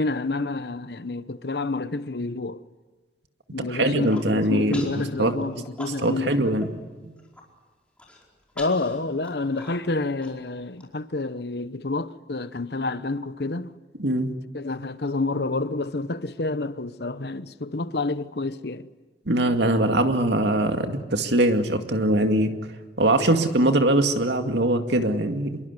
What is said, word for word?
هنا ما ما يعني كنت بلعب مرتين في الأسبوع. ما طب بنزلش حلو ده غير انت يعني مرتين ثلاثة في مستواك الأسبوع باستفادة مستواك حلو من. يعني. اه اه لا أنا دخلت دخلت بطولات كان تبع البنك وكده مم. كذا كذا مرة برضه، بس ما خدتش فيها مركز الصراحة يعني، بس كنت بطلع ليفل كويس فيها يعني. لا لا انا بلعبها تسلية مش اكتر، أنا يعني ما بعرفش امسك المضرب بقى، بس بلعب اللي هو كده يعني.